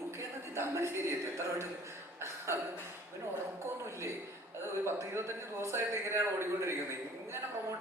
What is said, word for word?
മുഖേനത്തിൽ തമ്മശ്ശേരിയല്ലേ എത്ര വട്ടം പിന്നെ ഉറക്കമൊന്നുമില്ലേ? അത് ഒരു പത്ത് ഇരുപത്തഞ്ച് ദിവസമായിട്ട് ഇങ്ങനെയാണ് ഓടിക്കൊണ്ടിരിക്കുന്നത്. ഇങ്ങനെ പ്രൊമോട്ട്